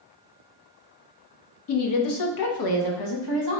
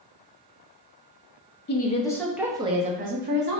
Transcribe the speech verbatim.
Can you do the soup directly as a present for his aunt?